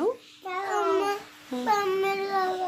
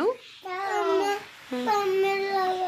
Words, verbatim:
No.